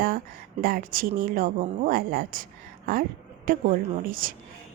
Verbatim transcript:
তেজপাতা, দারচিনি, লবঙ্গ, এলাচ আর একটা গোলমরিচ